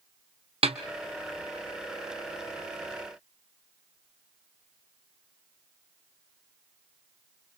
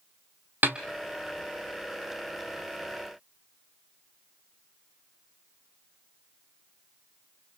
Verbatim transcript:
(no speech)